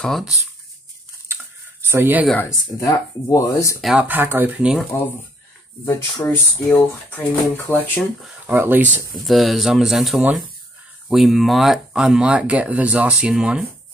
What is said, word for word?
cards. So yeah guys, that was our pack opening of the True Steel Premium Collection, or at least the Zamazenta one. We might, I might get the Zacian one.